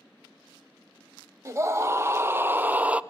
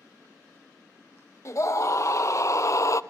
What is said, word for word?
(no speech)